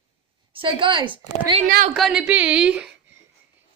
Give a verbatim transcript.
So guys, we're now gonna be